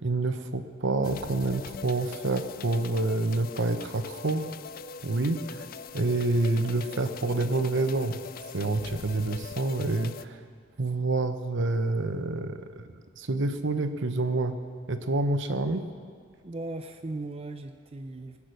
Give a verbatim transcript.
Il ne faut pas quand même trop faire pour euh, ne pas être accro, oui, et le faire pour les bonnes raisons. C'est en tirer des leçons et pouvoir euh, se défouler plus ou moins. Et toi, mon cher ami? Bah, moi, j'étais